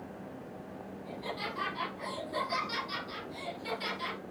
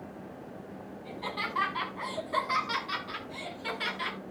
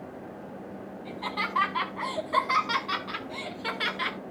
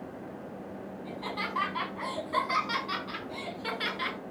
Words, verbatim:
(no speech)